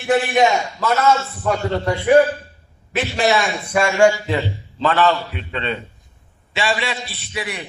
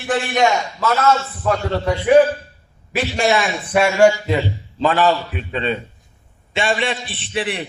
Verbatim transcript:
lideriyle manav sıfatını taşır, bitmeyen servettir manav kültürü. Devlet işleri